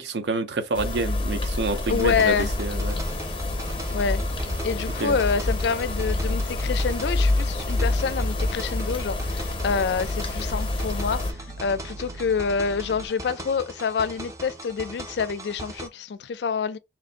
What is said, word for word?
qui sont quand même très forts à game, mais qui sont entre guillemets ouais. très A D C. Ouais. ouais. Et du coup, okay. euh, ça me permet de, de monter crescendo et je suis plus une personne à monter crescendo, genre euh, c'est plus simple pour moi. Euh, plutôt que, euh, genre je vais pas trop savoir limite test au début, c'est avec des champions qui sont très forts en ligne.